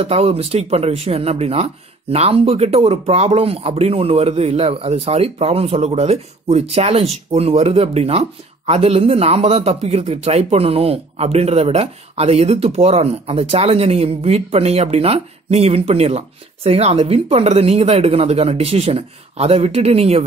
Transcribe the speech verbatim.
தவறு மிஸ்டேக் பண்ற விஷயம் என்ன அப்படின்னா, நம்ம கிட்ட ஒரு ப்ராப்ளம் அப்படின்னு ஒன்று வருது, இல்லை அது சாரி ப்ராப்ளம் சொல்லக்கூடாது, ஒரு சேலஞ்ச் ஒன்று வருது அப்படின்னா அதுல இருந்து நாம தான் தப்பிக்கிறதுக்கு ட்ரை பண்ணணும் அப்படின்றத விட அதை எதிர்த்து போராடணும். அந்த சேலஞ்சை நீங்க பீட் பண்ணீங்க அப்படின்னா நீங்க வின் பண்ணிடலாம். சரிங்களா? அந்த வின் பண்றதை நீங்க தான் எடுக்கணும், அதுக்கான டிசிஷன். அதை விட்டுட்டு நீங்க